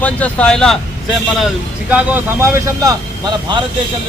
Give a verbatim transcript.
ప్రపంచ స్థాయిలో మన చికాగో సమావేశంలో మన భారతదేశంలో